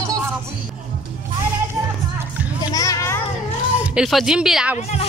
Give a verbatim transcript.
الفاضيين بيلعبوا.